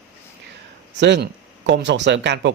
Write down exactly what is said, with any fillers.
ซึ่งกรมส่งเสริมการปก